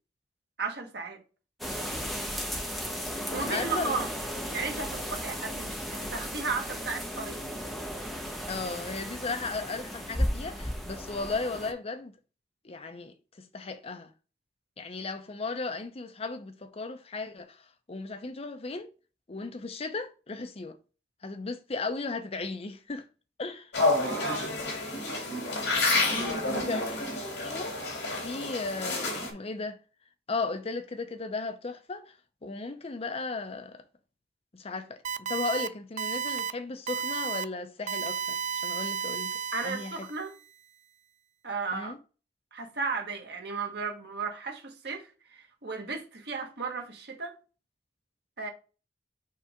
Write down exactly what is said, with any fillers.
عشر ساعات. ومنهم عيشة في القرآن تاخديها عشر ساعات برضه. اه هي دي صراحة أرخم حاجة فيها، بس والله والله بجد يعني تستحقها. يعني لو في مرة انتي وصحابك بتفكروا في حاجة ومش عارفين تروحوا فين وانتوا في الشتاء، روحوا سيوة، هتتبسطي قوي وهتدعيلي. في اسمه ايه ده، اه قلتلك كده كده دهب تحفة. وممكن بقى مش عارفة، طب هقولك انتي من الناس اللي بتحب السخنة ولا الساحل اكتر؟ عشان اقولك اقولك انا انهي حاجة. السخنة آه مم. حاساها عادية، يعني ما بر- ما بروحهاش في الصيف، ولبست فيها في مرة في الشتاء.